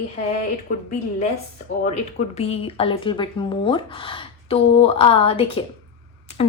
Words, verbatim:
है, it could be less और it could be a little bit more. तो देखिए